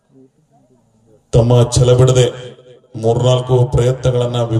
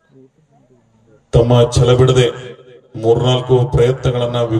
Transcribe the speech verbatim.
ತಮ್ಮ ಛಲಬಿಡದೆ ಮೂರ್ನಾಲ್ಕು ಪ್ರಯತ್ನಗಳನ್ನ